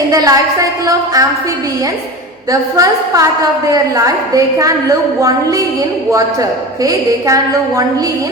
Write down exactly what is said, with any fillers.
In the life cycle of amphibians, the first part of their life, they can live only in water. Okay, they can live only in